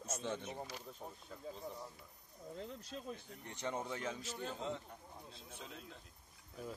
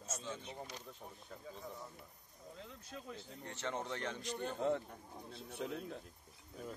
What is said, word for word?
Annem babam orada çalışacaktı o zamanlar. Oraya da bir şey koy işte. Geçen orada gelmişti ya. Evet. Söyleyeyim mi? Evet.